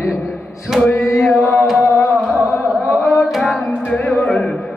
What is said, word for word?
소야 간들